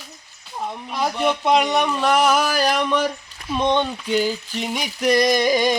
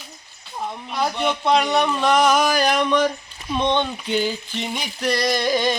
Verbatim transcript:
আজও পারলাম না আমার মনকে চিনিতে।